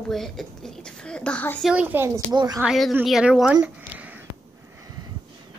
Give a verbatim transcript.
with the ceiling fan is more higher than the other one.